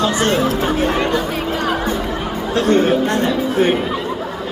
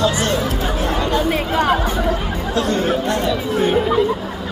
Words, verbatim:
คอนเสิร์ตครั้งนี้ก็คือนั่นแหละคือ